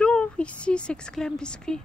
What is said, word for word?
Oh, ici s'exclame Biscuit.